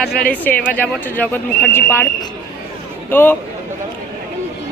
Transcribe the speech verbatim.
রাজবাড়ি এসে এবার যাবো জগৎ মুখার্জি পার্ক। তো